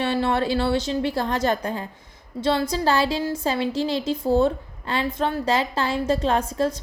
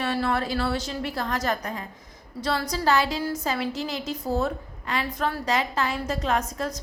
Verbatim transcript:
और इनोवेशन भी कहा जाता है। Johnson died in seventeen eighty four and from that time the classical